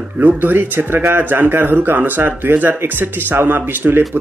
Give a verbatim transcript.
लोकधोरी क्षेत्रका जानकारहरूका अनुसार दुई हजार एकसठी सालमा विष्णुले